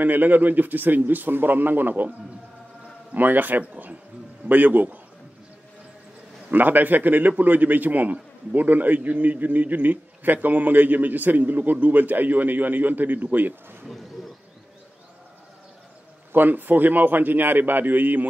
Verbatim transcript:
ne la nga doon jëf ci sëriñ bi sun borom nangu na ko mooy nga xeeb ko ba yëgoo ko ndax day fekk ne lépp loo jëmee ci moom boo doon ay junni junni junni fekk moom ma ngay jëmee ci sëriñ bi lu ko duubal ci ay yooni yooni yoon te di du ko yëg kon foofu ma waxoon ci ñaari baat yooyu